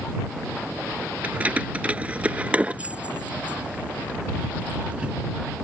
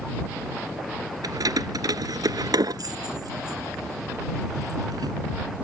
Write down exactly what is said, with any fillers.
(no speech)